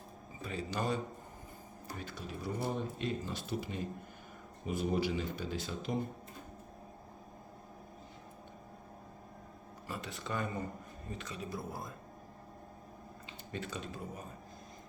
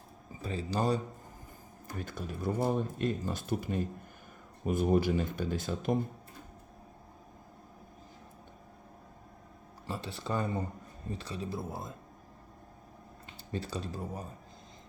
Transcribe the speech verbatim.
Приєднали, відкалібрували і наступний узгоджених п'ятдесят Ом. Натискаємо, відкалібрували. Відкалібрували.